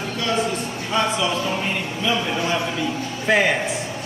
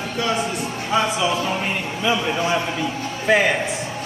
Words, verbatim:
Because it's hot sauce don't mean, remember, it don't have to be fast.